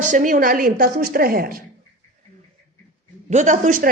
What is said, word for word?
السميع العليم تاثوش ترهر دو تاثوش